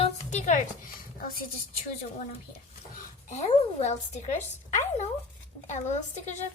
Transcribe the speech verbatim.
Stickers. I'll see, just choose one of here. LOL stickers. I know. LOL stickers are